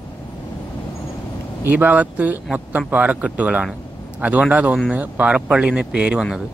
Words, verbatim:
ഈ ഭാഗത്ത് മൊത്തം പാറക്കെട്ടുകളാണ്. അതുകൊണ്ടാണ് തോന്നുന്നത് പാറപ്പള്ളി എന്ന് പേര് വന്നത്.